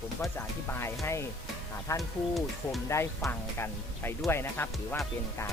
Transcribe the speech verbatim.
ผมก็จะอธิบายให้ท่านผู้ชมได้ฟังกันไปด้วยนะครับถือว่าเป็นการ